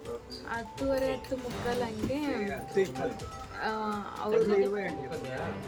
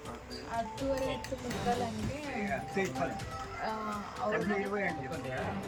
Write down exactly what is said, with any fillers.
ಹತ್ತುವರೆ ಹತ್ತು ಮುಕ್ಕಾಲು ಹಂಗೆ ಅವರು